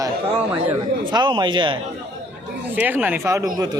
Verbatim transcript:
ফাও মাই যায় ফাও মাই যায় শেখ নানি ফাও ডুববো তো